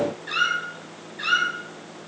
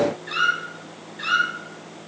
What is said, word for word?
(no speech)